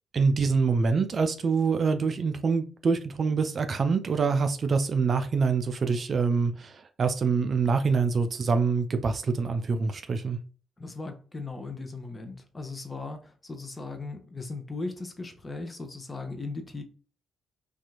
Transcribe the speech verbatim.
in diesem Moment, als du, äh, durch ihn drung durchgedrungen bist, erkannt oder hast du das im Nachhinein so für dich, ähm erst im im Nachhinein so zusammengebastelt in Anführungsstrichen? Das war genau in diesem Moment. Also, es war sozusagen wir sind durch das Gespräch sozusagen in die Tie